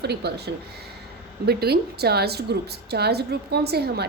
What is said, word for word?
Repulsion between charged groups. Charge group कौन से हमारे